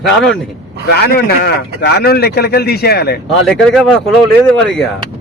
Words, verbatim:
రానోడిని రానోడినా రానోడి లెక్కలకెళ్ళి తీసేయాలి. ఆ లెక్కలకే మన కులం లేదు మరి. ఇక